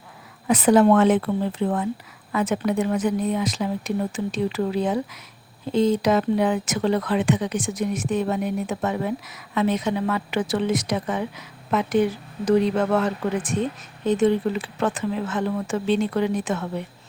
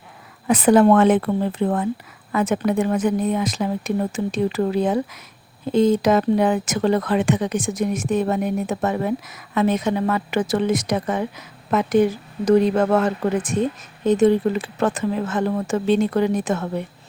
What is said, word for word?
আসসালামু আলাইকুম এভরিওয়ান। আজ আপনাদের মাঝে নিয়ে আসলাম একটি নতুন টিউটোরিয়াল। এইটা আপনারা ইচ্ছে করলে ঘরে থাকা কিছু জিনিস দিয়ে বানিয়ে নিতে পারবেন। আমি এখানে মাত্র চল্লিশ টাকার পাটের দড়ি ব্যবহার করেছি। এই দড়িগুলোকে প্রথমে ভালো মতো বেনি করে নিতে হবে।